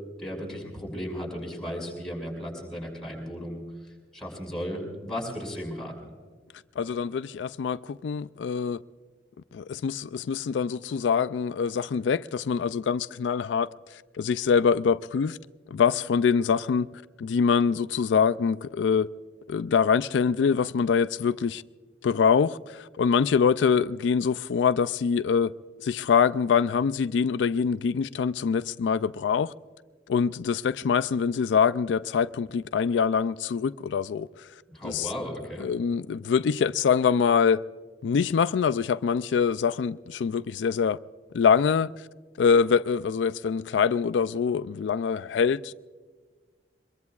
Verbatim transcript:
der wirklich ein Problem hat und nicht weiß, wie er mehr Platz in seiner kleinen Wohnung schaffen soll. Was würdest du ihm raten? Also dann würde ich erstmal gucken, äh, es muss, es müssen dann sozusagen äh, Sachen weg, dass man also ganz knallhart sich selber überprüft, was von den Sachen, die man sozusagen äh, äh, da reinstellen will, was man da jetzt wirklich braucht. Und manche Leute gehen so vor, dass sie äh, sich fragen, wann haben sie den oder jenen Gegenstand zum letzten Mal gebraucht und das wegschmeißen, wenn sie sagen, der Zeitpunkt liegt ein Jahr lang zurück oder so. Oh, Das wow, okay. ähm, würde ich jetzt, sagen wir mal, nicht machen. Also ich habe manche Sachen schon wirklich sehr, sehr lange. Äh, we- äh, also jetzt, wenn Kleidung oder so lange hält,